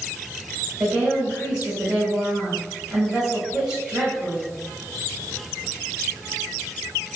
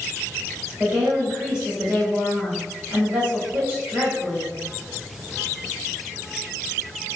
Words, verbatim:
The gale increased as the day wore on, and the vessel pitched dreadfully.